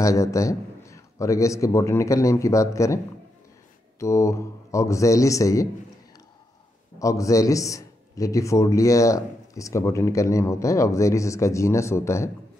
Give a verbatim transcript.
कहा जाता है। और अगर इसके बॉटनिकल नेम की बात करें तो ऑक्जेलिस है ये, ऑक्जेलिस लेटिफोर्डिया इसका बॉटनिकल नेम होता है, ऑक्जेलिस इसका जीनस होता है।